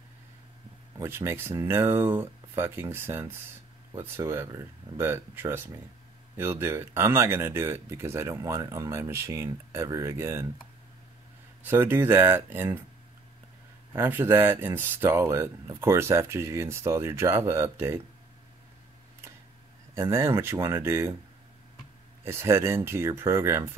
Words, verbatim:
which makes no fucking sense whatsoever. But trust me, you'll do it. I'm not going to do it because I don't want it on my machine ever again. So do that, and after that, install it. Of course, after you install your Java update. And then what you want to do is head into your program